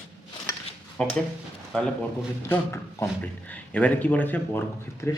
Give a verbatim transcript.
ওকে, তাহলে বর্গক্ষেত্র কমপ্লিট। এবারে কি বলেছে, বর্গক্ষেত্রের